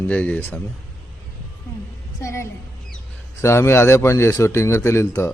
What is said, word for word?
Enjoy చేసాము. సరేలే స్వామి అదే పని చేసావు టింగర్ తెలియతో.